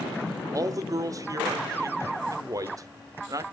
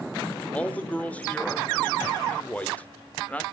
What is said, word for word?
All the girls here are white, not